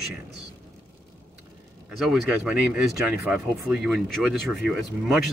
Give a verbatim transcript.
As always, guys, my name is Johnny Five. Hopefully you enjoyed this review as much as